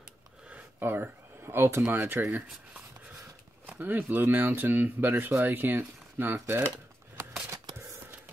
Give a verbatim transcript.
our Ultimate trainer. I think Blue Mountain Butterfly, you can't knock that.